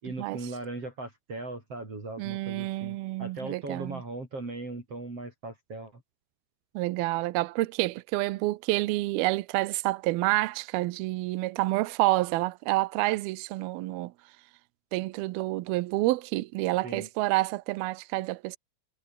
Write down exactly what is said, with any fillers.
indo para um Mas. laranja pastel, sabe? Usar alguma coisa assim. Hum, Até o tom do legal. marrom também, um tom mais pastel. Legal, legal. Por quê? Porque o e-book ele, ele traz essa temática de metamorfose, ela, ela traz isso no, no- dentro do, do e-book e ela quer Sim. explorar essa temática da pessoa